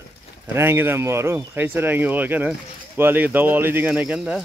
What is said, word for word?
rangidan bor-ku, qaysi rangi bor ekan? Bu haliga davolaydigan ekan-da.